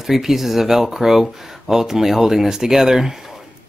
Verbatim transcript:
Three pieces of Velcro ultimately holding this together.